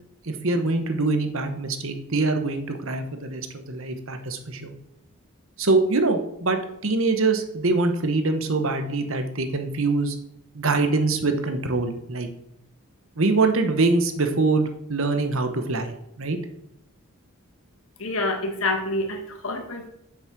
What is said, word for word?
If we are going to do any bad mistake, they are going to cry for the rest of the life, that is for sure. So, you know, but teenagers, they want freedom so badly that they confuse guidance with control. Like, we wanted wings before learning how to fly, right? Yeah, exactly. I thought my